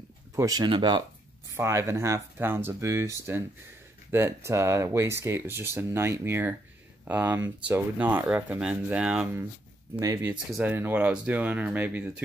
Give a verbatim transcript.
pushing about five and a half pounds of boost, and that uh, wastegate was just a nightmare. Um, so I would not recommend them. Maybe it's because I didn't know what I was doing, or maybe the